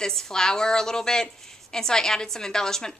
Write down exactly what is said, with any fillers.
this flower a little bit. And so I added some embellishment